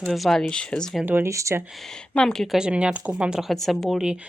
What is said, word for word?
wywalić zwiędłe liście. Mam kilka ziemniaczków, mam trochę cebuli,